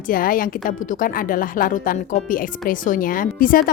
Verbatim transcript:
Yang kita butuhkan adalah larutan kopi espressonya. Bisa